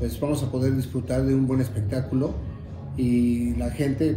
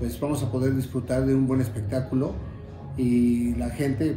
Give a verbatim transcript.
pues vamos a poder disfrutar de un buen espectáculo y la gente